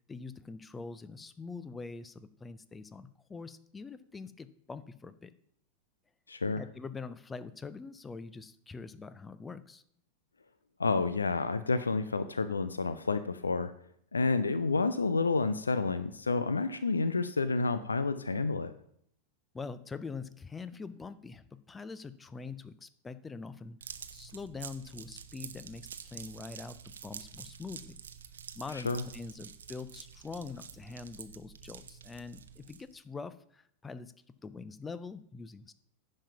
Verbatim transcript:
They use the controls in a smooth way so the plane stays on course, even if things get bumpy for a bit. Have Sure. you ever been on a flight with turbulence, or are you just curious about how it works? Oh, yeah, I've definitely felt turbulence on a flight before, and it was a little unsettling, so I'm actually interested in how pilots handle it. Well, turbulence can feel bumpy, but pilots are trained to expect it and often slow down to a speed that makes the plane ride out the bumps more smoothly. Modern Sure. planes are built strong enough to handle those jolts, and if it gets rough, pilots keep the wings level using